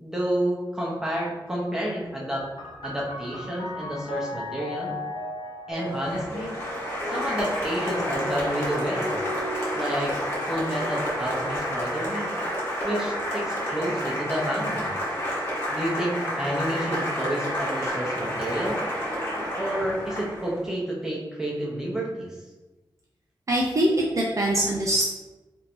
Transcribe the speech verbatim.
Though compar- comparing adapt- adaptations and the source material, and honestly, some adaptations are done really well, like Full Metal Alchemist Brotherhood, which sticks closely to the manga. Do you think anime should always follow source material? Or is it okay to take creative liberties? I think it depends on the